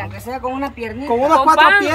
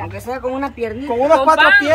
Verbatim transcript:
Aunque sea con una piernita. Con unas cuatro piernas.